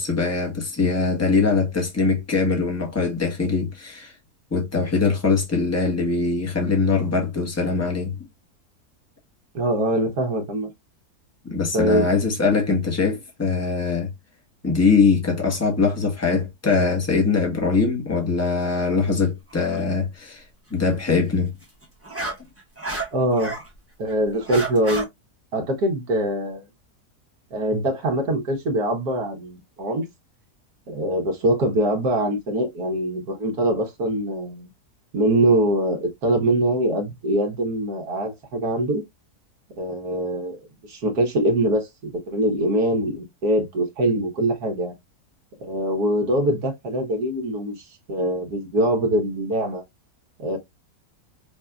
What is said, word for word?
بس بقى بس هي دليل على التسليم الكامل والنقاء الداخلي والتوحيد الخالص لله اللي بيخلي النار برد وسلام عليه. اه اه انا فاهمك عامة. بس أنا طيب. عايز أسألك، أنت شايف آه، دي كانت أصعب لحظة في حياة آه، سيدنا إبراهيم، ولا لحظة آه، ذبح ابنه؟ اه آه، ده سؤال حلو أوي. أعتقد آه، آه، الذبح عامة ما كانش بيعبر عن عنف. آه، بس هو كان بيعبر عن فناء. يعني إبراهيم طلب أصلا آه، منه آه، الطلب منه يعني يقد- يقدم أعز حاجة عنده. آه، مش ما كانش الابن بس، ده كمان الإيمان والإمداد والحلم وكل حاجة يعني. آه، وضابط الذبح ده دليل إنه مش آه، مش بيعبد النعمة. آه،